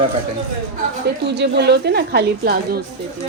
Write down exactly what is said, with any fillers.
ते तू जे बोलले होते ना खाली प्लाझो असते ते